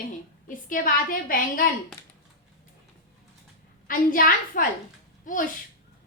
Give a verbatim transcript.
हैं। इसके बाद है बैंगन, अनजान फल, पुष्प,